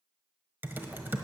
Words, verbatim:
(no speech)